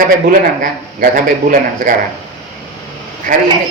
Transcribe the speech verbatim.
Sampai bulanan kan? Nggak sampai bulanan sekarang. Hari ini